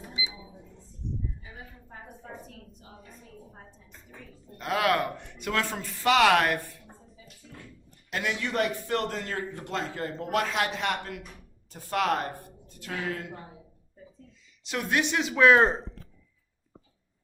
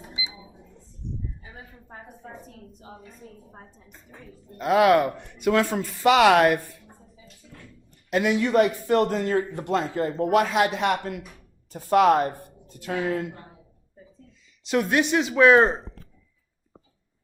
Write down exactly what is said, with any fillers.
I went from five to thirteen, so obviously five times three. Oh, so it went from five, and then you like filled in your the blank. You're like, well, what had to happen to five to turn it in? So this is where